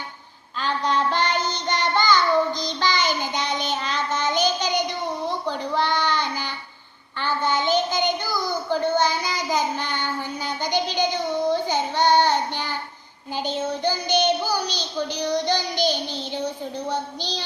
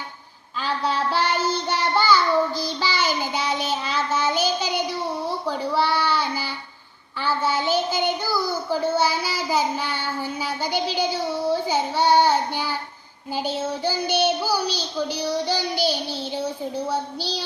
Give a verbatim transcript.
ಆಗ ಬಾ ಈಗ ಬಾ ಹೋಗಿ ಬಾ ಎನ್ನದಾಲೆ ಆಗಲೇ ಕರೆದು ಕೊಡುವಾನ ಆಗಲೇ ಕರೆದು ಕೊಡುವಾನ ಧರ್ಮ ಹೊನ್ನಾಗದೆ ಬಿಡದು ಸರ್ವಜ್ಞ ನಡೆಯುವುದೊಂದೇ ಭೂಮಿ ಕುಡಿಯುವುದೊಂದೇ ನೀರು ಸುಡುವ ಅಗ್ನಿಯ